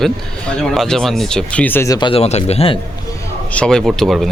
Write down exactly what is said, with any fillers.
পাজামার নিচে ফ্রি সাইজের পাজামা থাকবে, হ্যাঁ সবাই পড়তে পারবেন।